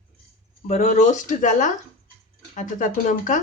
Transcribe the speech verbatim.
बरो रोस्ट जाला. आता तातूंत आमकां